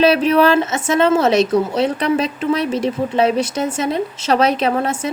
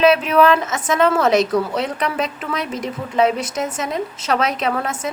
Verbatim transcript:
Hello everyone, আসসালামু আলাইকুম। Welcome back to my BD food lifestyle channel. সবাই কেমন আছেন?